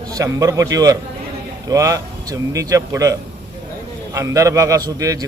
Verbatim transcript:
शंभर फुटीवर किंवा चिमणीच्या पुढं अंधार भाग असू दे